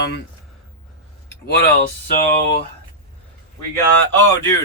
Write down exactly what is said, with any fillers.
Um, what else? So we got, oh dude.